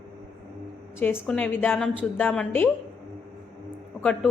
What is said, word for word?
చేసుకునే విధానం చూద్దామండి. ఒక టూ